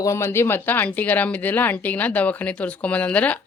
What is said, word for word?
ತಗೊಂಬಂದು ಮತ್ತು ಆಂಟಿಗೆ ಆರಾಮಿದ್ದಿಲ್ಲ, ಆಂಟಿಗೆ ನಾ ದವಾಖಾನೆ ತೋರಿಸ್ಕೊಂಬಂದ್ರೆ